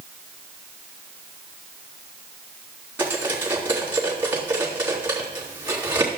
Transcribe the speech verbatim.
(no speech)